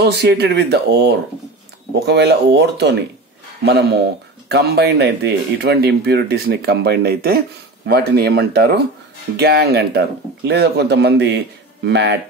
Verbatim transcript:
Associated with the ore, ఒకవేళ or తోని మనము కంబైండ్ అయితే, ఇటువంటి ఇంప్యూరిటీస్ ని కంబైండ్ అయితే వాటిని ఏమంటారు? గ్యాంగ్ అంటారు, లేదా కొంతమంది మ్యాట్